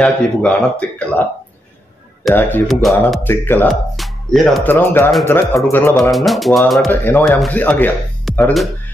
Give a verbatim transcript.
එයා කියපු ගානත් එක්කලා එයා කියපු ගානත් එක්කලා ඒ රත්තරන් ගාන විතරක් අඩු කරලා බලන්න ඔයාලට එනවා යම්කිසි අගයක්. හරිද?